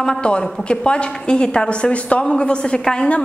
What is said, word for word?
inflamatório, porque pode irritar o seu estômago e você ficar ainda